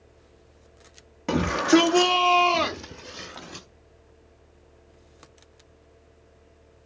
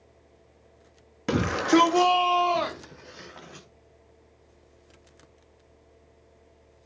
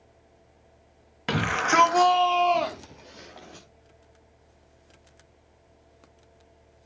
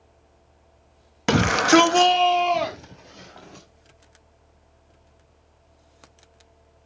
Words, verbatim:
Come on!